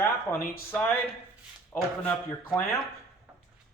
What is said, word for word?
strap on each side. Open up your clamp.